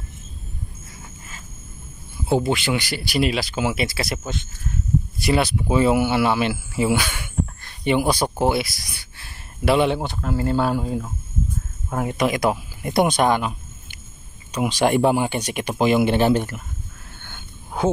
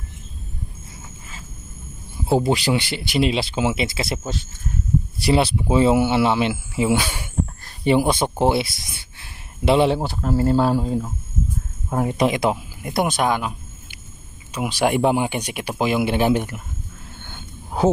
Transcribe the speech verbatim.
ubos yung sinilas ko mga kids, kasi po sinilas po ko yung ano namin, yung yung usok ko is dawla lang usok namin ni Mano, yun know? Parang ito, ito itong sa ano, itong sa iba mga kids, ito po yung ginagamit